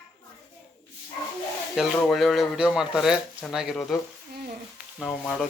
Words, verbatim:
ಎಲ್ಲರೂ ಒಳ್ಳೆ ಒಳ್ಳೆ ವಿಡಿಯೋ ಮಾಡ್ತಾರೆ, ಚೆನ್ನಾಗಿರೋದು. ನಾವು ಮಾಡೋದು